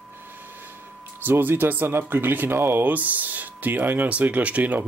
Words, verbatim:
So sieht das dann abgeglichen aus. Die Eingangsregler stehen auf